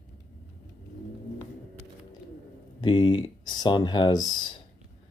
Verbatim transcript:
The sun has